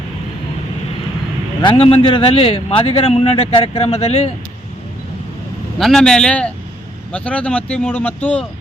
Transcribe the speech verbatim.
ರಂಗಮಂದಿರದಲ್ಲಿ ಮಾದಿಗರ ಮುನ್ನಡೆ ಕಾರ್ಯಕ್ರಮದಲ್ಲಿ ನನ್ನ ಮೇಲೆ ಬಸವರಾಜ ಮತ್ತಿಮೂಡು ಮತ್ತು